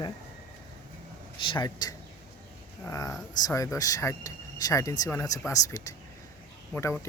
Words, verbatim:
ষাট ছয় দশ ষাট ষাট ইঞ্চি মানে হচ্ছে পাঁচ ফিট মোটামুটি